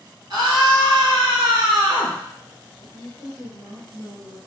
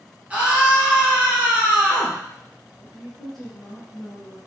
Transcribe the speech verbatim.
Ah!